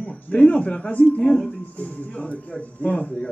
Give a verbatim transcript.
Tem não, pela casa inteira. Ó.